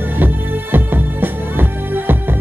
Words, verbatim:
(no speech)